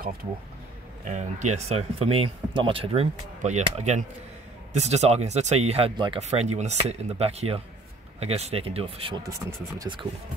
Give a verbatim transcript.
comfortable. And yeah, so for me, not much headroom, but yeah, again, this is just an argument. Let's say you had like a friend you want to sit in the back here. I guess they can do it for short distances, which is cool.